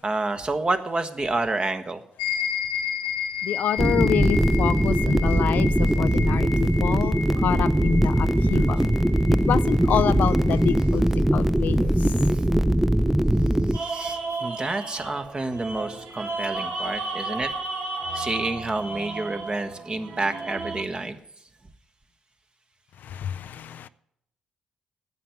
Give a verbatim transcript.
Uh, so what was the other angle? The author really focused on the lives of ordinary people caught up in the upheaval. It wasn't all about the big political players. That's often the most compelling part, isn't it? Seeing how major events impact everyday lives.